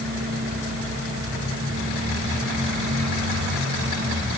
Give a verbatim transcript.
(no speech)